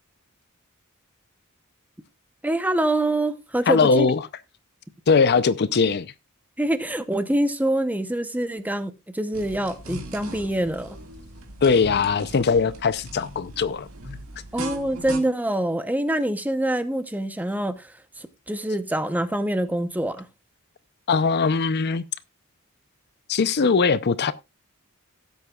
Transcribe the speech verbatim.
哎，Hello，好久不见。Hello，对，好久不见。嘿嘿，我听说你是不是刚就是要你刚毕业了？对呀，现在要开始找工作了。哦，真的哦。哎，那你现在目前想要就是找哪方面的工作啊？嗯，其实我也不太